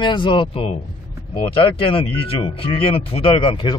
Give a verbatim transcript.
하면서 또 뭐 짧게는 이 주 길게는 두 달간 계속